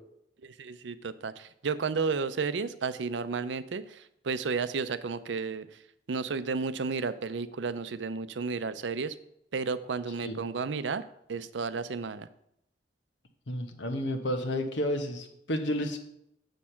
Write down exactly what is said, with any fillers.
Sí, sí, sí, total. Yo cuando veo series, así normalmente, pues soy así, o sea, como que no soy de mucho mirar películas, no soy de mucho mirar series, pero cuando me Sí. pongo a mirar es toda la semana. Mm, A mí me pasa de que a veces, pues yo les